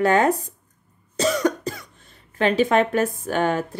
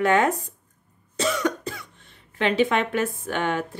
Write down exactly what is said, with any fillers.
plus twenty-five plus uh, three